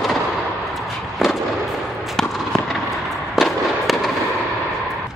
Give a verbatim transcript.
(no speech)